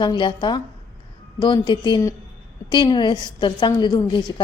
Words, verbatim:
चांगले आता दोन ते तीन तीन वेळेस तर चांगली धुवून घ्यायची.